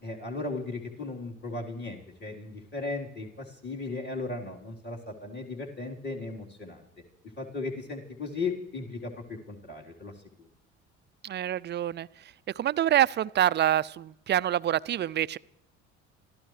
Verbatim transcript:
Eh, allora vuol dire che tu non provavi niente, cioè eri indifferente, impassibile e allora no, non sarà stata né divertente né emozionante. Il fatto che ti senti così implica proprio il contrario, te lo assicuro. Hai ragione. E come dovrei affrontarla sul piano lavorativo invece?